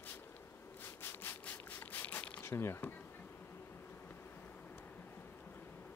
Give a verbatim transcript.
Чи ні?